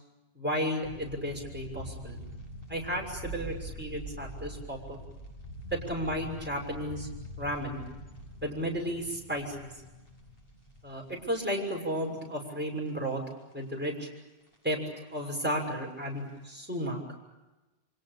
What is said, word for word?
wild in the best way possible. I had similar experience at this pop-up that combined Japanese ramen with Middle East spices. Uh, it was like the warmth of ramen broth with the rich depth of za'atar and sumac.